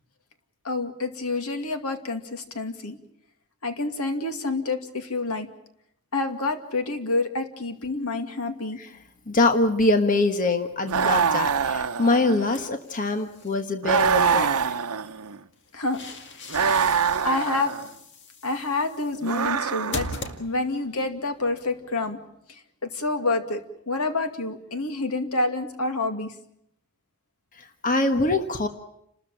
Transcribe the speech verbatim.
Oh, it's usually about consistency. I can send you some tips if you like. I have got pretty good at keeping mine happy. That would be amazing. I'd love that. My last attempt was a bit of a flop. I have I had those moments too. It's when you get the perfect crumb. It's so worth it. What about you? Any hidden talents or hobbies? I wouldn't call